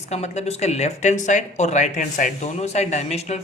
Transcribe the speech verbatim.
इसका मतलब है उसका लेफ्ट हैंड साइड और राइट हैंड साइड दोनों साइड डायमेंशनल